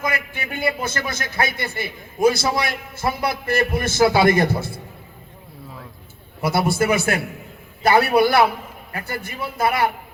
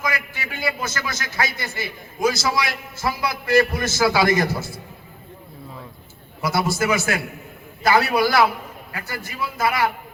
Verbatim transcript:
করে টেবিলে বসে বসে খাইতেছে, ওই সময় সংবাদ পেয়ে পুলিশরা তাড়িয়ে ধরছে। কথা বুঝতে পারছেন? তা আমি বললাম একটা জীবনধারার